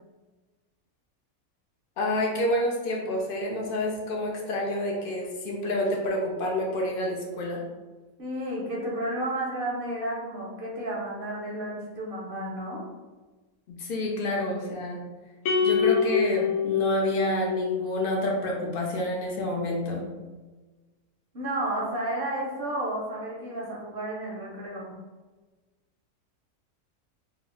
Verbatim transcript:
Ay, qué buenos tiempos, ¿eh? No sabes cómo extraño de que simplemente preocuparme por ir a la escuela. Y que tu problema más grande era como qué te iba a mandar de lunch tu mamá, ¿no? Sí, claro, o sea, yo creo que no había ninguna otra preocupación en ese momento. No, o sea, era eso o saber que ibas a jugar en el recreo.